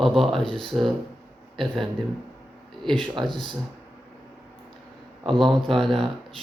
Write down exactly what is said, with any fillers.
baba acısı, efendim eş acısı. Allah-u Teala